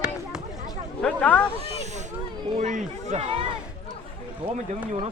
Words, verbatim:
Chết đó. Ui giời. Ủa mình chừng nhiều nó